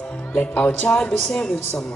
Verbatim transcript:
Let our child be saved with someone.